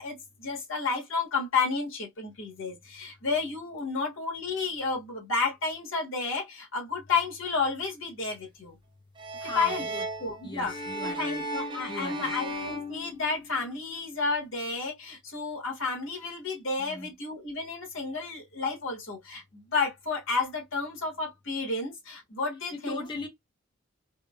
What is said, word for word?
it's just a lifelong companionship increases, where you not only uh, b- bad times are there, uh, good times will always be there with you. Okay, Payal. Hi. So yeah, Yes, you so are thank right. uh, I- You are and I right. can say that families are there. So a family will be there with you even in a single life also. But for as the terms of our parents, what they You think, totally